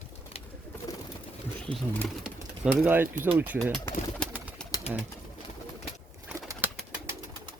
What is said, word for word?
Uçtu sanırım. Sarı gayet güzel uçuyor ya. Evet.